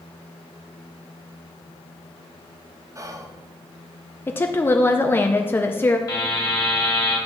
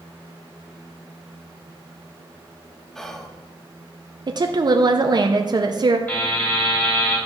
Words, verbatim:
It tipped a little as it landed so that Cyril